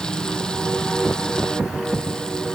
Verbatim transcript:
(no speech)